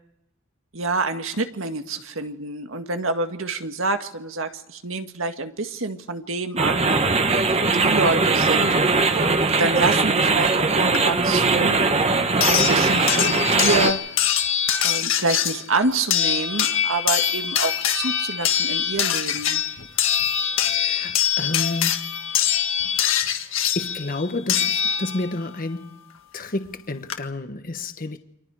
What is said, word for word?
Ja, eine Schnittmenge zu finden. Und wenn du aber, wie du schon sagst wenn du sagst: „Ich nehme vielleicht ein bisschen von dem an, wie die Leute sind“, dann lassen die vielleicht auch irgendwann zu, ein bisschen von dir, ähm, vielleicht nicht anzunehmen, aber eben auch zuzulassen in ihr Leben. Ähm, ich glaube, dass dass mir da ein Trick entgangen ist, den ich